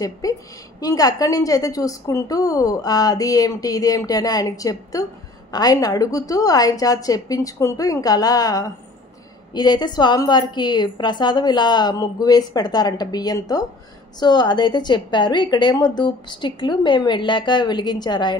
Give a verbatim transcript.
చెప్పి ఇంకా అక్కడి నుంచి అయితే చూసుకుంటూ అది ఏమిటి ఇది ఏమిటి అని ఆయనకి చెప్తూ ఆయన అడుగుతూ ఆయన చేత చెప్పించుకుంటూ ఇంకా అలా ఇదైతే స్వామివారికి ప్రసాదం ఇలా ముగ్గు వేసి పెడతారంట బియ్యంతో. సో అదైతే చెప్పారు. ఇక్కడేమో ధూప్ స్టిక్లు మేము వెళ్ళాక వెలిగించారు ఆయన.